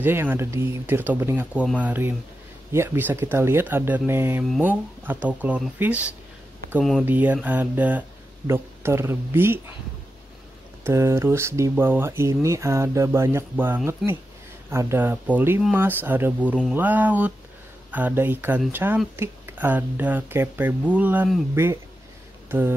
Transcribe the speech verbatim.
yang ada di Tirto Bening Aquamarine. Ya, bisa kita lihat ada Nemo atau clownfish, kemudian ada dokter B, terus di bawah ini ada banyak banget nih, ada polimas, ada burung laut, ada ikan cantik, ada kepe bulan B, terus